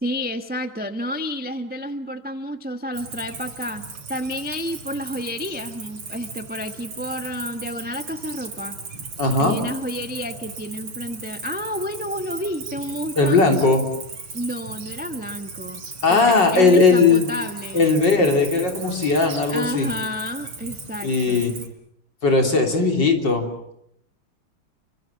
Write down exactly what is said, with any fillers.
Sí, exacto, ¿no? Y la gente los importa mucho, o sea, los trae para acá. También ahí por las joyerías, mm, este, por aquí por ah, Diagonal a Casa Ropa. Hay una Ajá. joyería que tiene enfrente. Ah, bueno, vos lo viste, un El Mustang. blanco. No, no era blanco, era, Ah, es el, el, el descapotable. verde, que era como cian, algo así. Ajá, exacto. Y, pero ese, ese es viejito.